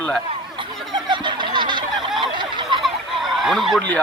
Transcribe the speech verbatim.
உனக்கு போடலையா?